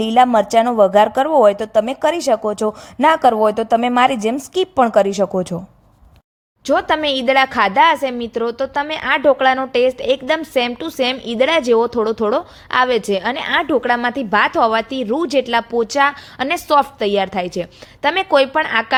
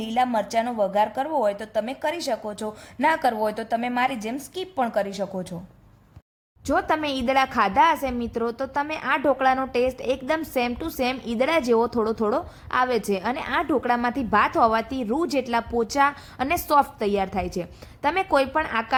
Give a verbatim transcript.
લીલા મરચાંનો વઘાર કરવો હોય તો તમે કરી શકો છો, ના કરવો હોય તો તમે મારી જેમ સ્કીપ પણ કરી શકો છો। જો તમે ઈદડા ખાધા હશે મિત્રો તો તમે આ ઢોકળાનો ટેસ્ટ એકદમ સેમ ટુ સેમ ઈદડા જેવો થોડો થોડો આવે છે અને આ ઢોકળામાંથી ભાત હોવાથી રૂ જેટલા પોચા અને સોફ્ટ તૈયાર થાય છે। તમે કોઈ પણ આકાર